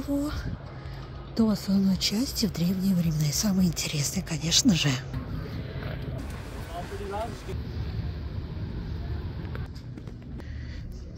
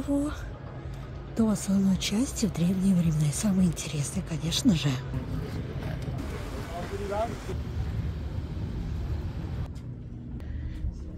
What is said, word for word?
до основной части в древние времена. И самое интересное, конечно же,